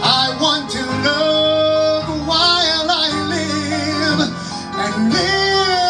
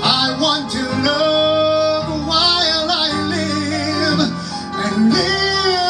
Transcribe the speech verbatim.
I want to love while I live and live.